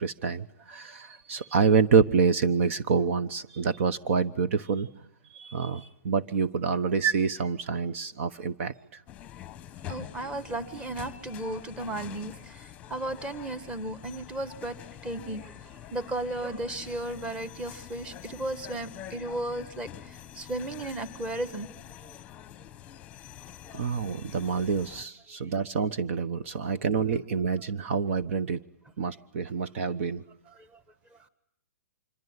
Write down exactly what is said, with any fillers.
pristine. So I went to a place in Mexico once that was quite beautiful, uh, but you could already see some signs of impact. Oh, I was lucky enough to go to the Maldives about ten years ago and it was breathtaking. The color, the sheer variety of fish, it was swim, it was like swimming in an aquarium. Oh, the Maldives. So that sounds incredible. So I can only imagine how vibrant it must be, must have been.